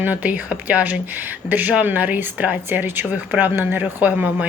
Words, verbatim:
та їх обтяжень, державна реєстрація речових прав на нерухоме майно.